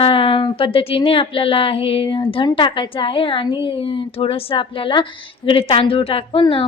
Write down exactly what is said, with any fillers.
पद्धतीने आपल्याला हे धन टाकायचं आहे आणि थोडंसं आपल्याला इकडे तांदूळ टाकून